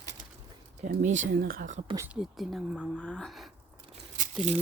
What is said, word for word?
Kaya minsan nakakapuslit din ng mga